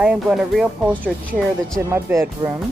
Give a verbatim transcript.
I am going to reupholster a chair that's in my bedroom.